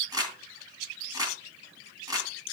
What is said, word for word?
(no speech)